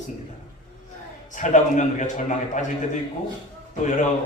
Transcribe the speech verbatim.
있습니다. 살다 보면 우리가 절망에 빠질 때도 있고 또 여러